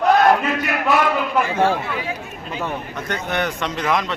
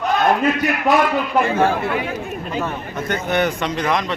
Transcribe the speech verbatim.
निश्चित बात उसका संविधान